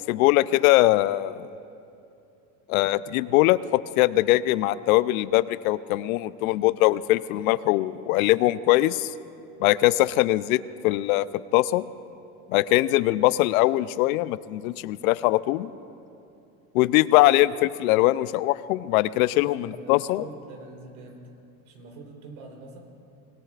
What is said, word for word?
في بولة كده، آه، تجيب بولة تحط فيها الدجاج مع التوابل، البابريكا والكمون والثوم البودرة والفلفل والملح و- وقلبهم كويس. بعد كده سخن الزيت في ال- في الطاسة. بعد كده ينزل بالبصل الأول شوية، ما تنزلش بالفراخ على طول، وتضيف بقى عليه الفلفل الألوان وشوحهم. بعد كده شيلهم من الطاسة. المفروض انزل بيها امتى؟ مش المفروض التوم بعد البصل؟